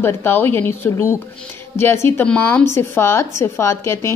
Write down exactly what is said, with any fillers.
बर्ताव यानी सुलूक जैसी तमाम सिफात सिफात कहते हैं